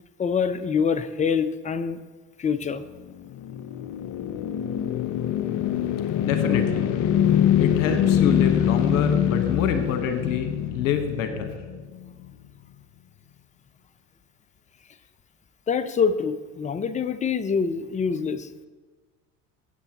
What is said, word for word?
over your health and future. Definitely. It helps you live longer, but more importantly, live better. That's so true. Longevity is use- useless.